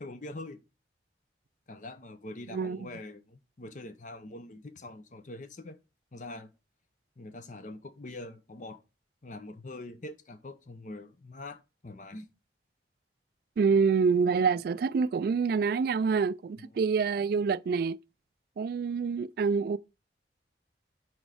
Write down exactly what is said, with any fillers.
hơi uống bia hơi. Cảm giác mà vừa đi đá bóng Ừ. về vừa chơi thể thao, một môn mình thích, xong xong chơi hết sức ấy, xong ra người ta xả cho một cốc bia có bọt, làm một hơi hết cả cốc, xong người mát thoải mái. Ừ, vậy là sở thích cũng na ná nhau ha, cũng thích đi ờ, du lịch nè, cũng ăn uống